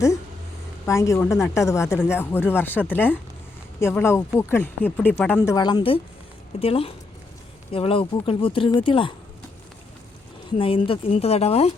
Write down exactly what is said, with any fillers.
வாங்கி கொண்டு நட்டது பார்த்துடுங்க. ஒரு வருஷத்தில் எவ்வளவு பூக்கள் எப்படி படர்ந்து வளர்ந்து பற்றியலாம், எவ்வளவு பூக்கள் பூத்துருக்கு பற்றியலாம். நான் இந்த இந்த தடவை